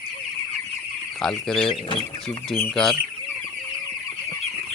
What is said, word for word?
কালকের chip drinker